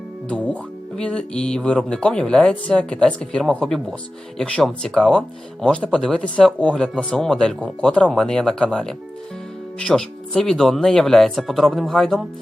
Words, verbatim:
двох, і виробником є китайська фірма Hobby Boss. Якщо вам цікаво, можете подивитися огляд на саму модельку, котра в мене є на каналі. Що ж, це відео не є подробним гайдом,